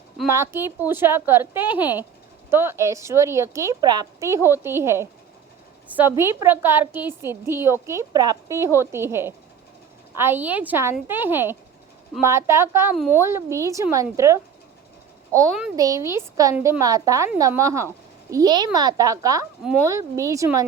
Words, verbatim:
माँ की पूजा करते हैं तो ऐश्वर्य की प्राप्ति होती है, सभी प्रकार की सिद्धियों की प्राप्ति होती है। आइए जानते हैं माता का मूल बीज मंत्र ओम देवी स्कंद माता नमः। ये माता का मूल बीज मंत्र